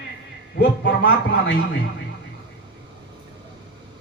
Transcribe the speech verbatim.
वो परमात्मा नहीं है।